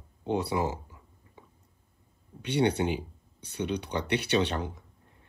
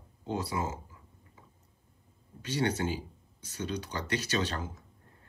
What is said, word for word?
をそのビジネスにするとかできちゃうじゃん。